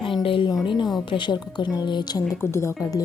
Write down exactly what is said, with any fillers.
and ಇಲ್ಲಿ ನೋಡಿ ನಾವು ಪ್ರೆಷರ್ ಕುಕ್ಕರ್ನಲ್ಲಿ ಚೆಂದ ಕುದ್ದಿದಾವೆ ಕಡಲೆ